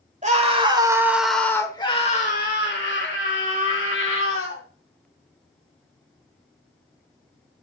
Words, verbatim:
Oh, God!